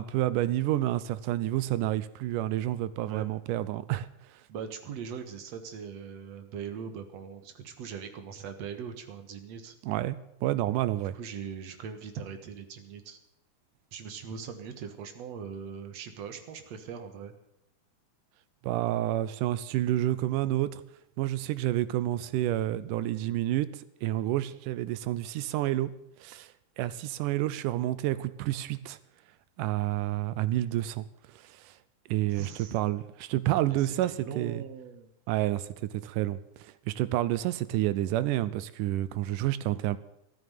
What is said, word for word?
un peu à bas niveau, mais à un certain niveau, ça n'arrive plus. Hein. Les gens veulent pas Ouais. vraiment perdre. Hein. Bah, du coup, les gens, ils faisaient ça, tu sais, euh, à Baello, bah, quand... parce que du coup, j'avais commencé à Baello, tu vois, en dix minutes. Ouais, ouais, normal en Du vrai. coup, j'ai j'ai quand même vite arrêté les dix minutes. Je me suis mis aux cinq minutes et franchement, euh, je sais pas, je pense que je préfère en vrai. Bah, c'est un style de jeu comme un autre. Moi, je sais que j'avais commencé euh, dans les dix minutes et en gros, j'avais descendu six cents Elo. Et à six cents Elo, je suis remonté à coup de plus huit à, à mille deux cents. Et je te parle, je te parle Ah, de ça, c'était c'était. long. Ouais, non, c'était très long. Mais je te parle de ça, c'était il y a des années, hein, parce que quand je jouais, j'étais en T un